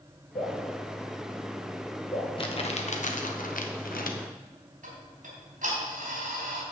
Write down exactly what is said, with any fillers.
(no speech)